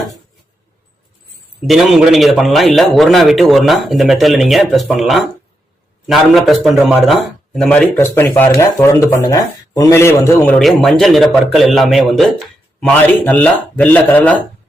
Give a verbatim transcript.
தினமும் கூட நீங்க இதை பண்ணலாம். இல்ல ஒரு நாள் விட்டு ஒரு நாள் இந்த மெத்தட்ல நீங்க ப்ரெஸ் பண்ணலாம். நார்மலா ப்ரெஸ் பண்ற மாதிரி தான். இந்த மாதிரி ப்ரெஸ் பண்ணி பாருங்க, தொடர்ந்து பண்ணுங்க. உண்மையிலேயே வந்து உங்களுடைய மஞ்சள் நிற பற்கள் எல்லாமே வந்து மாறி நல்லா வெள்ளை கலர்ல